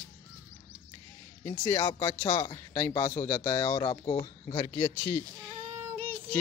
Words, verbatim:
इनसे आपका अच्छा टाइम पास हो जाता है और आपको घर की अच्छी